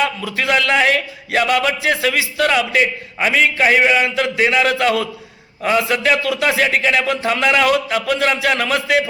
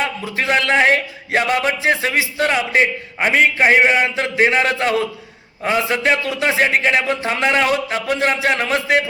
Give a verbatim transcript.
मृत्यू झाला आहे। याबाबतचे सविस्तर अपडेट आम्ही काही वेळानंतर देणारच आहोत। सध्या तुर्तास या ठिकाणी आपण थांबणार आहोत। आपण जर आमच्या नमस्ते